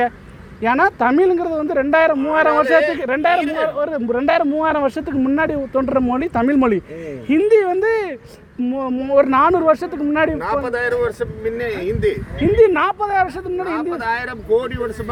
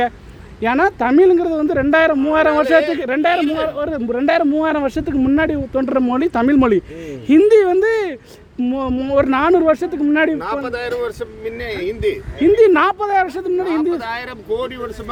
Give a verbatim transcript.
ஏன்னா தமிழ்ங்கிறது வந்து ரெண்டாயிரம் மூவாயிரம் வருஷத்துக்கு ரெண்டாயிரம் ஒரு ரெண்டாயிரம் மூவாயிரம் வருஷத்துக்கு முன்னாடி தோன்ற மொழி தமிழ் மொழி. ஹிந்தி வந்து ஒரு நானூறு வருஷத்துக்கு முன்னாடி நாற்பதாயிரம் வருஷம் முன்னே ஹிந்தி ஹிந்தி நாற்பதாயிரம் வருஷத்துக்கு முன்னாடி ஹிந்தி கோடி வருஷம்